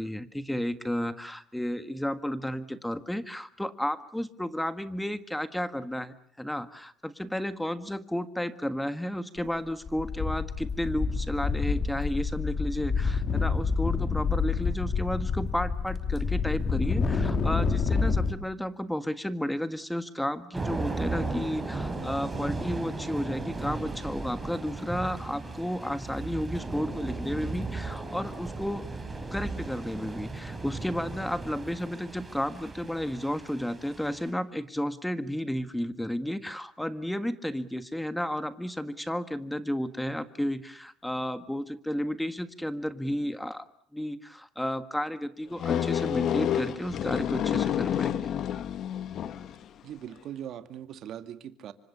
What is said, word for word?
है, ठीक है? एक ए एग्ज़ाम्पल उदाहरण के तौर पे, तो आपको उस प्रोग्रामिंग में क्या-क्या करना है, है ना? सबसे पहले कौन-सा कोड टाइप करना है, उसके बाद उस कोड के बाद कितने लूप्स चलाने हैं, क्या है, ये सब लिख लीजिए, है ना? उस कोड को प्रॉपर लिख लीजिए, उसके बाद उसको पार्ट-पार्ट करके टाइप करिए अ, जिससे ना सबसे पहले तो आपका परफेक्शन बढ़ेगा, जिससे उस काम की जो बोलते हैं ना कि अ, क्वालिटी है वो अच्छी हो जाएगी, काम अच्छा होगा आपका। दूसरा आपको आसानी होगी उस कोड को लिखने में भी और उसको करेक्ट करने में भी। उसके बाद ना आप लंबे समय तक जब काम करते हो बड़ा एग्ज़ॉस्ट हो जाते हैं, तो ऐसे में आप एग्ज़ॉस्टेड भी नहीं फ़ील करेंगे और नियमित तरीके से, है ना? और अपनी समीक्षाओं के अंदर जो होता है आपके अ, बोल सकते हैं लिमिटेशंस के अंदर भी अ, अपनी अ, कार्य गति को अच्छे से मेंटेन करके उस कार्य को अच्छे से कर पाएँगे। जी, बिल्कुल, जो आपने मेरे को सलाह दी कि प्रा